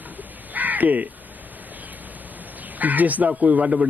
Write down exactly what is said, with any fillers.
कि जिस दा कोई वड्ड